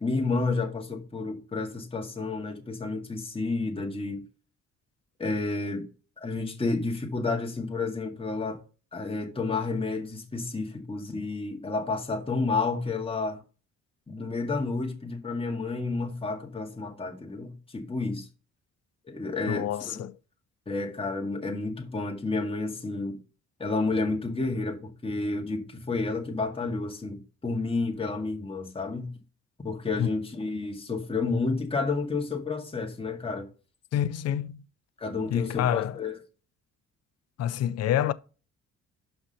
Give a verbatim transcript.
Minha irmã já passou por, por essa situação, né, de pensamento suicida, de a gente ter dificuldade, assim, por exemplo, ela é, tomar remédios específicos e ela passar tão mal que ela, no meio da noite, pedir para minha mãe uma faca para ela se matar, entendeu? Tipo isso. É, Nossa. é, cara, é muito punk. Minha mãe, assim, ela é uma mulher muito guerreira, porque eu digo que foi ela que batalhou, assim, por mim e pela minha irmã, sabe? Porque a gente sofreu muito e cada um tem o seu processo, né, cara? Sim, sim. Cada um tem E, o seu cara, processo. assim, ela